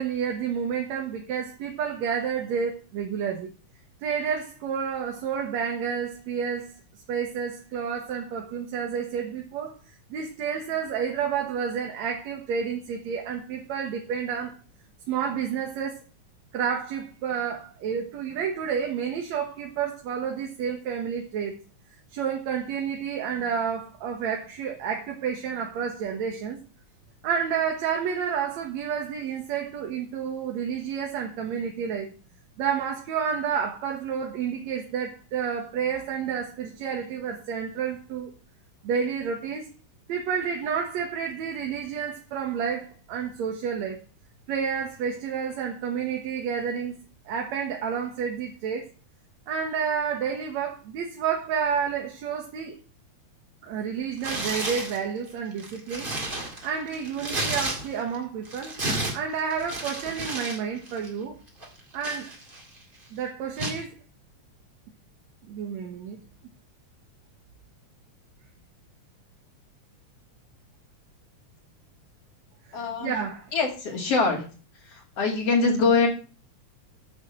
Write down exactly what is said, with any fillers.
year the momentum because people gathered there regularly. Traders sold bangles, spears, spices, cloths and perfumes. As I said before, this tells us Hyderabad was an active trading city and people depend on small businesses, craftsmanship. Uh, to even today, many shopkeepers follow the same family trades, showing continuity and uh, of occupation across generations. And uh, Charminar also give us the insight to, into religious and community life. The mosque on the upper floor indicates that uh, prayers and uh, spirituality were central to daily routines. People did not separate the religions from life and social life. Prayers, festivals, and community gatherings happened alongside the trades and uh, daily work. This work uh, shows the uh, religious guided values and discipline and the unity of the among people. And I have a question in my mind for you, and that question is, give me a minute. Uh, Yeah. yes, sure. Uh, you can just go ahead.